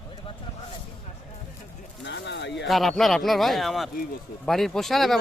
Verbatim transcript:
কার আপনার আপনার ভাই? আমার দুই বছর। বাড়ির পোষা না?